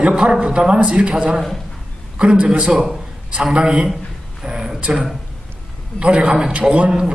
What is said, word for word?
역할을 분담하면서 이렇게 하잖아요. 그런 점에서 상당히 저는 노력하면 좋은